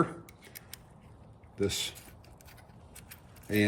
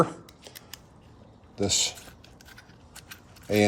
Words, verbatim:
this